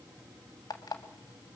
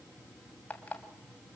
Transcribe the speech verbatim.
(no speech)